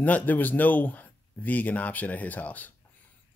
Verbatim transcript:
not, there was no vegan option at his house.